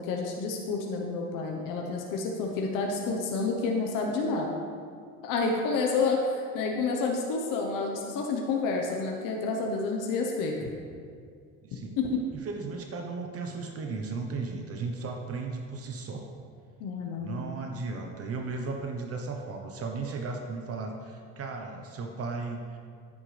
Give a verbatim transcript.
que a gente discute, né, com meu pai. Ela tem essa percepção que ele está descansando e que ele não sabe de nada. Aí começa, né, aí começa a discussão, a discussão assim, de conversas, né? Porque graças a Deus a gente se respeita. Sim. Infelizmente cada um tem a sua experiência, não tem jeito. A gente só aprende por si só. Não, não adianta. Eu mesmo aprendi dessa forma. Se alguém chegasse para mim e falasse, cara, seu pai